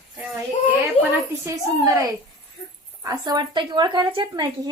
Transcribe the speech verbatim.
पण अतिशय सुंदर आहे. असं वाटतं की ओळखायलाच येत नाही की